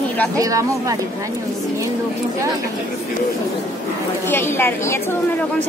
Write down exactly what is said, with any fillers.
¿Y lo hace? Llevamos varios años viniendo juntas. ¿Y, y, la, ¿Y esto dónde lo conseguimos?